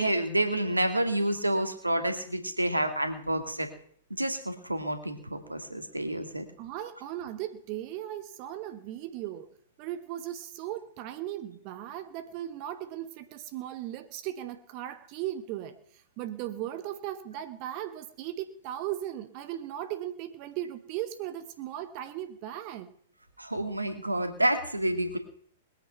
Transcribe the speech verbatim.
they will never use those products which they have unboxed. Just for promoting purposes, they use it. I on other day I saw in a video where it was a so tiny bag that will not even fit a small lipstick and a car key into it. But the worth of that, that bag was eighty thousand. I will not even pay twenty rupees for that small tiny bag. Oh my god, that's really good.